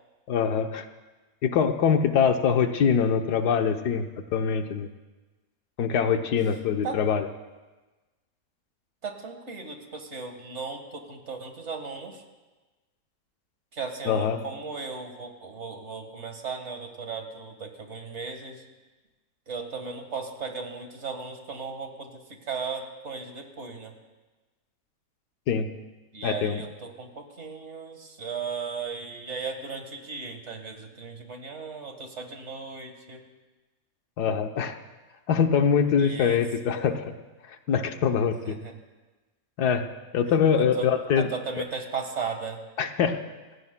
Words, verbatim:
Aham. E co- como, que tá a sua rotina no trabalho, assim, atualmente, né? Como que é a rotina sua de Tá, trabalho? tá tranquilo, tipo assim, eu não tô com tantos alunos, que assim, eu- Aham. como eu vou, vou, vou começar, né, o doutorado daqui a alguns meses, eu também não posso pegar muitos alunos que eu não vou poder ficar com eles depois, né? Sim. E É, tem aí um. eu tô com pouquinhos, ah, e aí é durante o dia, então às vezes eu treino de manhã, outro só de noite. Aham. Tá muito diferente, Isso. então, na questão da rotina. É, eu também, A eu, eu tua, a tua atendo. também tá espaçada.